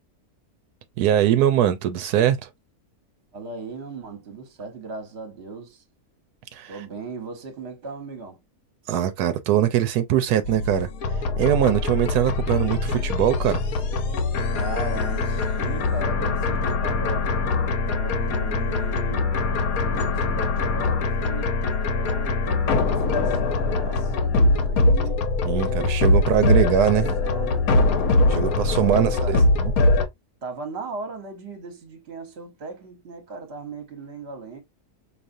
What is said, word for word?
E aí, meu mano, tudo certo? Fala aí, meu mano, tudo certo, graças a Deus. Tô bem. E você, como é que tá, meu amigão? Ah, cara, tô naquele cem por cento, né, cara? Ei, meu mano, ultimamente você anda acompanhando muito futebol, cara? Cara, ando sim, cara. Até esses dias eu tava vendo um time aqui agora que foi pra semifinal da Taça Rio. Sim, cara, chegou pra agregar, né? Chegou pra somar na Pô, cara, seleção. tava na hora, né, de decidir quem ia ser o técnico, né, cara? Tava meio aquele lenga-lenga.